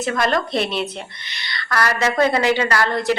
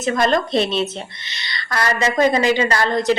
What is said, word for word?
ভালো খেয়ে নিয়েছে। আর দেখো এখানে একটা ডাল হয়েছে,